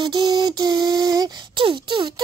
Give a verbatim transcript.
do do do do do.